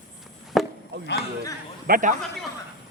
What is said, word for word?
பேட்டா